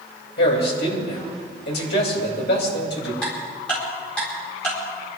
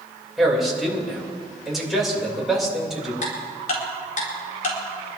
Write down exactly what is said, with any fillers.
Harris didn't know and suggested that the best thing to do